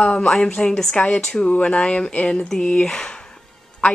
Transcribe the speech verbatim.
Um, I am playing Disgaea two and I am in the